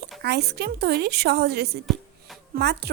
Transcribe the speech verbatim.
Ice cream তৈরির সহজ recipe. মাত্র